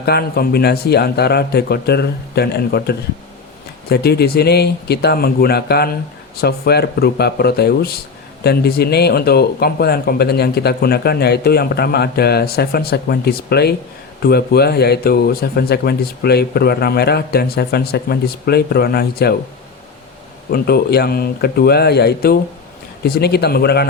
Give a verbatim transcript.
menggunakan kombinasi antara decoder dan encoder. Jadi di sini kita menggunakan software berupa Proteus, dan di sini untuk komponen-komponen yang kita gunakan yaitu yang pertama ada tujuh segment display, dua buah yaitu tujuh segment display berwarna merah dan tujuh segment display berwarna hijau. Untuk yang kedua yaitu di sini kita menggunakan